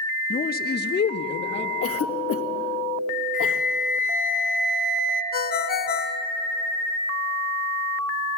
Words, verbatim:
Yours is really an ad...